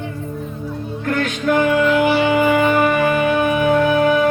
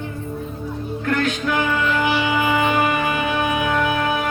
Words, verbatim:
Krishna